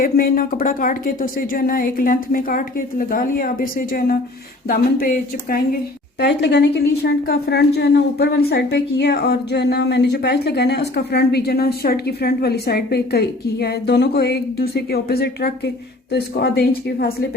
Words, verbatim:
अब मैं ना कपड़ा काट के तो इसे जो है ना एक लेंथ में काट के तो लगा लिया। अब इसे जो है ना दामन पे चिपकाएंगे। पैच लगाने के लिए शर्ट का फ्रंट जो है ना ऊपर वाली साइड पे किया है और जो है ना मैंने जो पैच लगाना है उसका फ्रंट भी जो है ना शर्ट की फ्रंट वाली साइड पे किया है। दोनों को एक दूसरे के ऑपोजिट रख के तो इसको आधे इंच के फासले पे